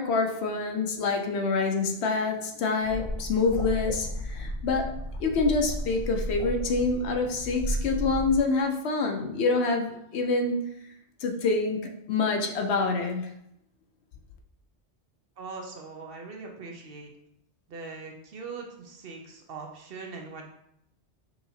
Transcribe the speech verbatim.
hardcore funs like memorizing stats, type, smooth lists, but you can just pick a favorite team out of six cute ones and have fun. You don't have even to think much about it. Also, I really appreciate the cute six option and what